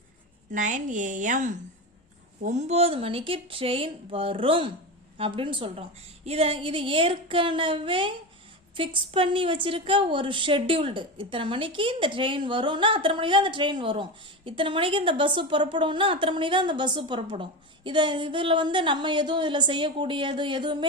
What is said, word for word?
Nine AM ஒம்பது மணிக்கு train வரும் அப்படின்னு சொல்கிறோம். இதை இது ஏற்கனவே ஃபிக்ஸ் பண்ணி வச்சுருக்க ஒரு ஷெட்யூல்டு. இத்தனை மணிக்கு இந்த ட்ரெயின் வரும்னா அத்தனை மணிக்கு தான் அந்த ட்ரெயின் வரும், இத்தனை மணிக்கு இந்த பஸ்ஸு புறப்படும்னா அத்தனை மணிக்கு தான் அந்த பஸ்ஸு புறப்படும். இதை இதில் வந்து நம்ம எதுவும் இதில் செய்யக்கூடியது எதுவுமே